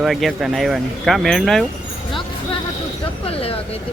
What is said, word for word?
ગયા હતા ને આવ્યા નહીં. કામ મેળ ન આવ્યું.